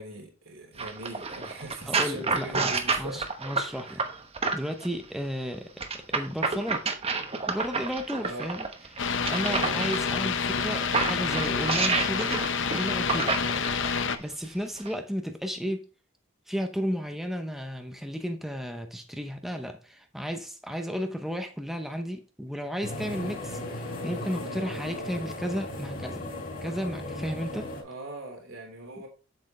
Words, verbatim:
يعني يعني ايه هقول لك، لا هش- هشرح لك دلوقتي. آه البرفانات مجرد العطور، فاهم؟ انا عايز اعمل فكره حاجه زي اونلاين شوبينج للعطور، بس في نفس الوقت ما تبقاش ايه، في عطور معينه انا مخليك انت تشتريها. لا لا، عايز عايز اقولك الروائح كلها اللي عندي، ولو عايز تعمل ميكس ممكن اقترح عليك تعمل كذا مع كذا، كذا مع، فاهم انت؟ اه يعني هو